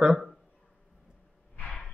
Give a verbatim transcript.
Huh?